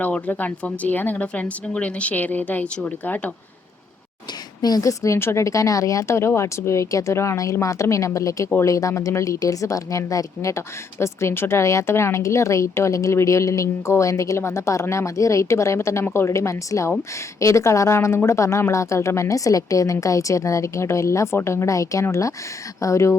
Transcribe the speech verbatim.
Order confirm ചെയ്യുക. നിങ്ങളുടെ ഫ്രണ്ട്സിനും കൂടി ഒന്ന് ഷെയർ ചെയ്ത് അയച്ചു കൊടുക്കുക കേട്ടോ. നിങ്ങൾക്ക് സ്ക്രീൻഷോട്ട് എടുക്കാൻ അറിയാത്തവരോ വാട്സപ്പ് ഉപയോഗിക്കാത്തവരോ ആണെങ്കിൽ മാത്രം ഈ നമ്പറിലേക്ക് കോൾ ചെയ്താൽ മതി. നമ്മൾ ഡീറ്റെയിൽസ് പറഞ്ഞു തരുന്നതായിരിക്കും കേട്ടോ. അപ്പോൾ സ്ക്രീൻഷോട്ട് അറിയാത്തവരാണെങ്കിൽ റേറ്റോ അല്ലെങ്കിൽ വീഡിയോയിൽ ലിങ്കോ എന്തെങ്കിലും വന്ന് പറഞ്ഞാൽ മതി. റേറ്റ് പറയുമ്പോൾ തന്നെ നമുക്ക് ഓൾറെഡി മനസ്സിലാവും. ഏത് കളറാണെന്നും കൂടെ പറഞ്ഞാൽ നമ്മൾ ആ കളർ തന്നെ സെലക്ട് ചെയ്ത് നിങ്ങൾക്ക് അയച്ചു തരുന്നതായിരിക്കും കേട്ടോ. എല്ലാ ഫോട്ടോയും കൂടെ അയക്കാനുള്ള ഒരു